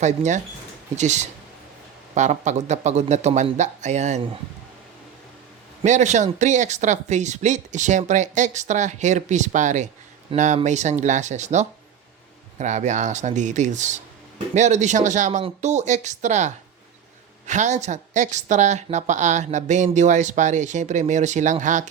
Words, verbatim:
five niya, which is parang pagod na pagod na tumanda. Ayan. Meron siyang three extra faceplate. E, syempre, extra hairpiece pare na may sunglasses, no? Grabe ang angas ng details. Meron din siyang kasamang two extra hands at extra na paa na bendy wires pare. Syempre, meron silang haki.